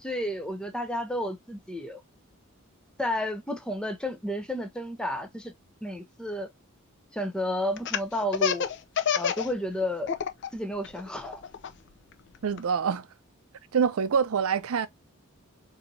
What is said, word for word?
所以我觉得大家都有自己在不同的挣人生的挣扎，就是每次选择不同的道路，然后都会觉得自己没有选好。是的，真的回过头来看，